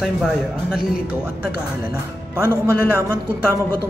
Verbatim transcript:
Time buyer ang nalilito at taga-alala. Paano ko malalaman kung tama ba itong